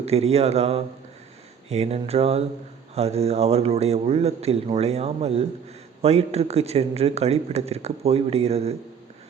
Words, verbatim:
தெரியாதா? ஏனென்றால் அது அவர்களுடைய உள்ளத்தில் நுழையாமல் வயிற்றுக்கு சென்று கழிப்பிடத்திற்கு போய்விடுகிறது.